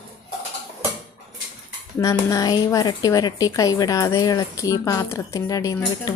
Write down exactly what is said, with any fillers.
നന്നായി വരട്ടി വരട്ടി കൈവിടാതെ ഇളക്കി പാത്രത്തിൻ്റെ അടിയിൽ നിന്ന് വിട്ടു